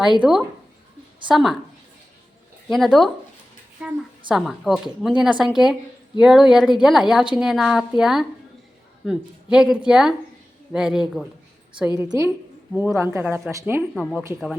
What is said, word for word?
ಐದು ಸಮ ಏನದು ಸಮ. ಓಕೆ, ಮುಂದಿನ ಸಂಖ್ಯೆ ಏಳು ಎರಡು ಇದೆಯಲ್ಲ, ಯಾವ ಚಿಹ್ನೆಯನ್ನು ಹಾಕ್ತೀಯಾ? ಹ್ಞೂ ಹೇಗಿರ್ತೀಯಾ? Very good. ಸೊ ಈ ರೀತಿ ಮೂರು ಅಂಕಗಳ ಪ್ರಶ್ನೆ ನಾವು ಮೌಖಿಕವನ್ನು